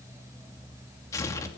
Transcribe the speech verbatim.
(no speech)